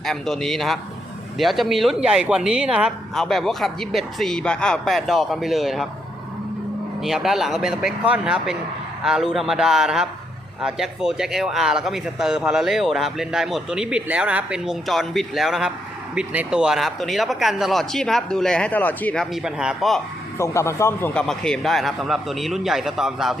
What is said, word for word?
แอมตัวนี้นะครับเดี๋ยวจะมีรุ่นใหญ่กว่านี้นะครับเอาแบบว่าขับยี่สิบเอ็ดสี่แบบอ่าแปดดอกกันไปเลยนะครับนี่ครับด้านหลังก็เป็นสเปคคอนนะครับเป็นอารูธรรมดานะครับอ่าแจ็คโฟแจ็คเอลอาร์แล้วก็มีสเตอร์พาราเรลนะครับเล่นได้หมดตัวนี้บิดแล้วนะครับเป็นวงจรบิดแล้วนะครับบิดในตัวนะครับตัวนี้รับประกันตลอดชีพครับดูแลให้ตลอดชีพครับมีปัญหาก็ส่งกลับมาซ่อมส่งกลับมาเคลมได้นะครับสำหรับตัวนี้รุ่นใหญ่สตอร์มซาวด์